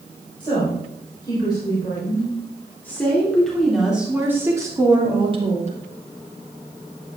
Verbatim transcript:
So, he briskly brightened, say between us we're six score all told.